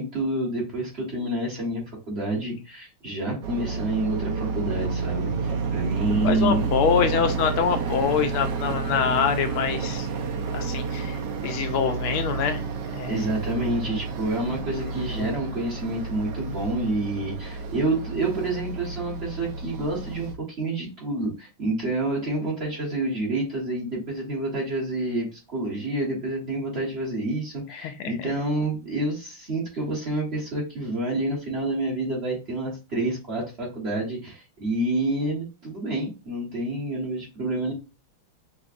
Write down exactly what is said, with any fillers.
muito depois que eu terminar essa minha faculdade, já começar em outra faculdade, sabe? Pra Faz uma mim, pós, né? Ou se não até uma pós na, na, na área, mas assim, desenvolvendo, né? exatamente, tipo, é uma coisa que gera um conhecimento muito bom e eu, eu, por exemplo, sou uma pessoa que gosta de um pouquinho de tudo. Então eu tenho vontade de fazer o direito, aí depois eu tenho vontade de fazer psicologia, depois eu tenho vontade de fazer isso. Então eu sinto que eu vou ser uma pessoa que vai ali no final da minha vida vai ter umas três, quatro faculdades e tudo bem, não tem, eu não vejo problema nenhum.